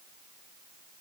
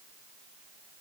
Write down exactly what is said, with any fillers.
(no speech)